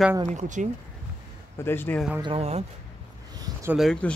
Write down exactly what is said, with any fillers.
kan je dat niet goed zien. Maar deze dingen hangt er allemaal aan. Het is wel leuk. Dus